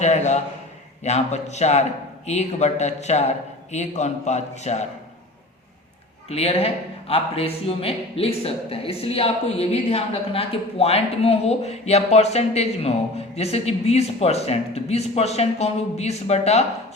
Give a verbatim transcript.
जाएगा यहाँ पर चार, एक बटा चार, एक अनुपात चार। क्लियर है, आप रेशियो में लिख सकते हैं। इसलिए आपको ये भी ध्यान रखना कि पॉइंट में हो या परसेंटेज में हो। जैसे कि बीस परसेंट, तो बीस परसेंट को हम लोग बीस बटा